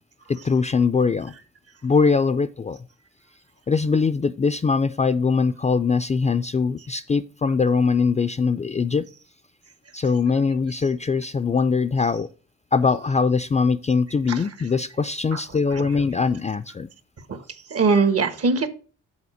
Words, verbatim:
Etruscan burial. Burial ritual. It is believed that this mummified woman called Nasihensu escaped from the Roman invasion of Egypt. So many researchers have wondered how about how this mummy came to be. This question still remained unanswered. And yeah, thank you